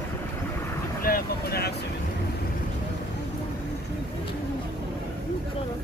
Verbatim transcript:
Wala pa po na accident.